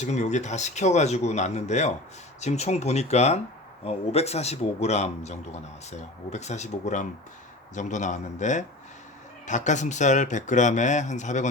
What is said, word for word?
지금 여기 다 식혀가지고 놨는데요. 지금 총 보니까 오백사십오 그램 정도가 나왔어요. 오백사십오 그램 정도 나왔는데 닭가슴살 백 그램에 한 사백 원